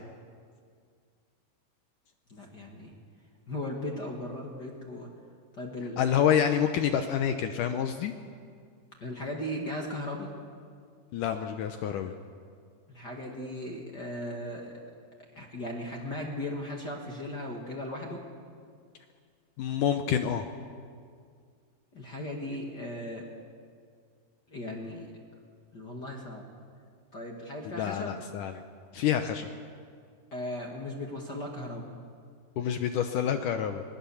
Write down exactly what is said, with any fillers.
لا يعني هو البيت او بره البيت هو طيب ال... اللي هو يعني ممكن يبقى في اماكن، فاهم قصدي؟ الحاجه دي جهاز كهربي؟ لا مش جهاز كهربي. الحاجه دي آه يعني حجمها كبير محدش يعرف يشيلها ويجيبها لوحده؟ ممكن اه. الحاجه دي آه يعني والله صعب. طيب الحاجه دي فيها لا لا خشب؟ سهل، فيها خشب. آه ومش بيتوصل لها كهرباء؟ ومش بيتوصل لها كهرباء.